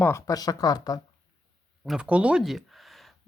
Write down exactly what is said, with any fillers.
Мах, перша карта в колоді.